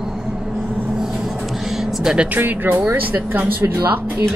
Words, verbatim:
It's got the three drawers that comes with lock even.